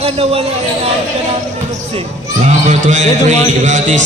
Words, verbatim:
Nawala, inaawag ka namin ng lupsi. Number twenty-three, Batis.